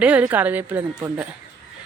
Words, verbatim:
ഇവിടെ ഒരു കറിവേപ്പില നിൽപ്പുണ്ട്.